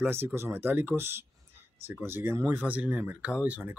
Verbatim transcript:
plásticos o metálicos. Se consiguen muy fácil en el mercado y son